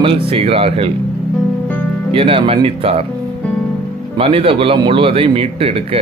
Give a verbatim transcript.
செய்கிறார்கள் என மன்னித்தார். மனித குலம் முழுவதை மீட்டு எடுக்க